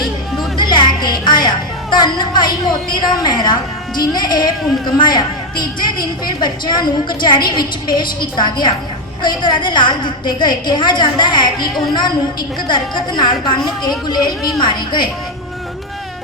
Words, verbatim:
ਦੁੱਧ ਲੈ ਕੇ ਆਇਆ। ਧੰਨ ਭਾਈ ਮੋਤੀ ਰਾਮ ਮਹਿਰਾ ਜਿਨੇ ਇਹ ਪੁੰਨ ਕਮਾਇਆ। ਤੀਜੇ ਦਿਨ ਫਿਰ ਬੱਚਿਆਂ ਨੂੰ ਕਚਹਿਰੀ ਵਿੱਚ ਪੇਸ਼ ਕੀਤਾ ਗਿਆ। ਕਈ ਤਰ੍ਹਾਂ ਦੇ ਲਾਲ ਦਿੱਤੇ ਗਏ। ਕਿਹਾ ਜਾਂਦਾ ਹੈ ਕਿ ਉਹਨਾਂ ਨੂੰ ਇੱਕ ਦਰਖਤ ਨਾਲ ਬੰਨ੍ਹ ਕੇ ਗੁਲੇਲ ਵੀ ਮਾਰੇ ਗਏ।